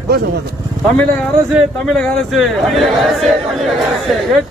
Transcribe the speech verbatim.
தமிழக அரசு தமிழக அரசு தமிழக அரசு தமிழக அரசு